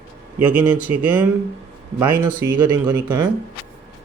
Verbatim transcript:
여기는 지금 마이너스 이가 된 거니까